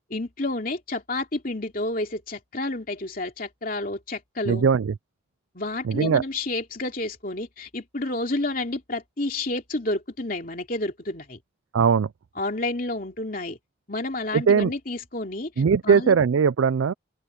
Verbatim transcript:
ఇంట్లోనే చపాతీ పిండితో వేసే చక్రాలుంటాయి చూసారా? చక్రాలో, చెక్కలో నిజమండి. వాటిని నిజంగా. మనం షేప్స్‌గా చేసుకొని ఇప్పుడు రోజుల్లోనండి ప్రతి షేప్స్ దొరుకుతున్నాయి. మనకే దొరుకుతున్నాయి. అవును. ఆన్‌లైన్‌లో ఉంటున్నాయి. మనం అయితే అలాంటివన్నీ తీసుకొని మీరు వాళ్ళు చేసారండి ఎప్పుడన్నా?